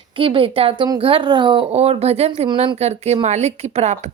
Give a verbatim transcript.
कि बेटा तुम घर रहो और भजन सिमरन करके मालिक की प्राप्ति